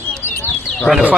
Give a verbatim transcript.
trying to find